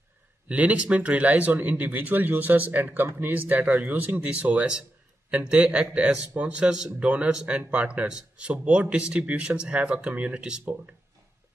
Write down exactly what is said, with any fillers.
Linux Mint relies on individual users and companies that are using this O S, and they act as sponsors, donors, and partners, so both distributions have a community support.